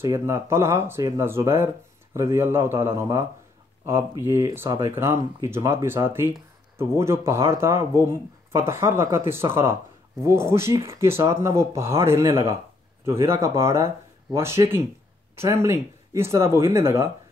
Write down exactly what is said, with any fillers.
सैयदना तलहा, सैयदना ज़ुबैर रज़ियल्लाहु ताला अन्हुमा, अब ये सहाबा इकराम की जमात भी साथ थी। तो वो जो पहाड़ था वो फतहर्रकत इस्सखरा, वो खुशी के साथ ना वो पहाड़ हिलने लगा। जो हिरा का पहाड़ है वह शेकिंग, ट्रेम्बलिंग, इस तरह वो हिलने लगा